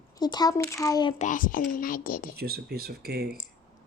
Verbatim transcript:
He told me try your best, and then I did it. It's just a piece of cake.